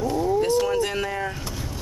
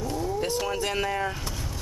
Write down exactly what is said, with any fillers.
Ooh. This one's in there.